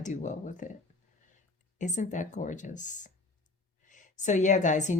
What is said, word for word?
do well with it. Isn't that gorgeous? So yeah, guys, you